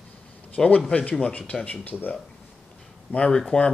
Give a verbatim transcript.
So I wouldn't pay too much attention to that. My requirement